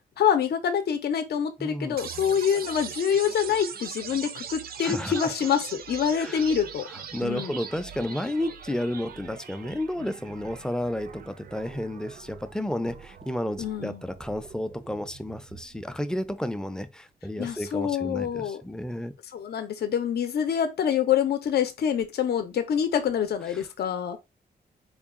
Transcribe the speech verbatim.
歯は磨かなきゃいけないと思ってるけど、うん。そういうのは重要じゃないって自分でくくってる気はします。言われてみると。なるほど、うん。確かに毎日やるのって確かに面倒ですもんね。お皿洗いとかって大変ですし、やっぱ手もね、今の時期だっうん。たら乾燥とかもしますし、赤切れとかにもね、なりいや、やすいかもしれないですしそう。ね。そうなんですよ。でも水でやったら汚れも落ちないし、手めっちゃもう逆に痛くなるじゃないですか。